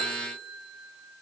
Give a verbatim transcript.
(no speech)